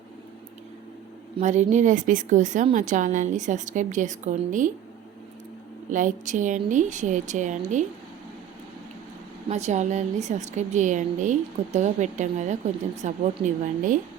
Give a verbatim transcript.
మరిన్ని రెసిపీస్ కోసం మా ఛానల్ని సబ్స్క్రైబ్ చేసుకోండి, లైక్ చేయండి, షేర్ చేయండి. మా ఛానల్ని సబ్స్క్రైబ్ చేయండి, కొత్తగా పెట్టాం కదా, కొంచెం సపోర్ట్ని ఇవ్వండి.